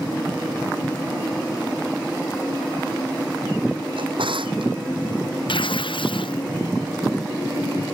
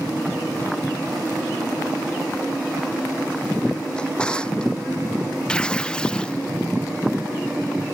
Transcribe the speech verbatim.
(no speech)